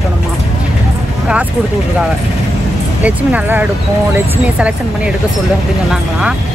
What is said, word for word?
சொன்னோமா காசு கொடுத்து விட்ருக்காங்க. லட்சுமி நல்லா எடுக்கும், லட்சுமியை செலெக்ஷன் பண்ணி எடுக்க சொல்லு அப்படின்னு சொன்னாங்களாம்.